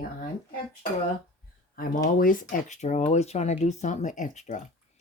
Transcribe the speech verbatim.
I'm extra. I'm always extra, always trying to do something extra.